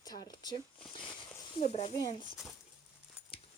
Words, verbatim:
tarczy. Dobra, więc